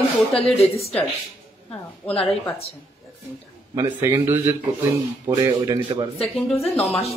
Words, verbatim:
পোর্টালে রেজিস্টার্ড, হ্যাঁ ওনারাই পাচ্ছেন ভ্যাকসিনটা। মানে সেকেন্ড ডোজ যদি প্রতিদিন পরে ওইটা নিতে পারবে। সেকেন্ড ডোজে ন মাস